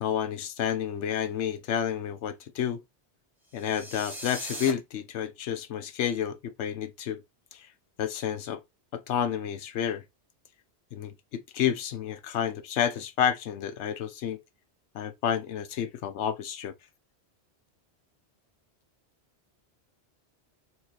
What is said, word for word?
No one is standing behind me telling me what to do, and I have the flexibility to adjust my schedule if I need to. That sense of autonomy is rare, and it it gives me a kind of satisfaction that I don't think I find in a typical office job.